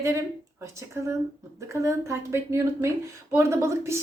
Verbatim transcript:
ederim. Hoşça kalın, mutlu kalın, takip etmeyi unutmayın. Bu arada balık pişirdim.